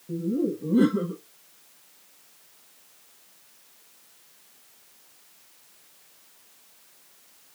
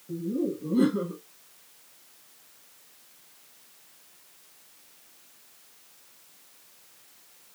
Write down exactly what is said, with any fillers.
Ooh.